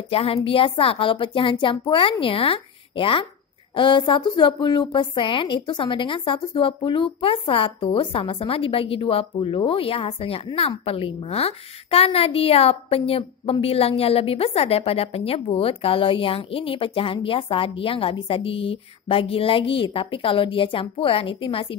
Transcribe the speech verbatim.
pecahan biasa. Kalau pecahan campurannya ya seratus dua puluh persen itu sama dengan seratus dua puluh per seratus, sama-sama dibagi dua puluh ya, hasilnya enam per lima. Karena dia pembilangnya lebih besar daripada penyebut, kalau yang ini pecahan biasa dia nggak bisa dibagi lagi, tapi kalau dia campuran itu masih